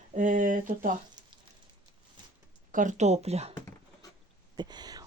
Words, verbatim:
е, то та картопля.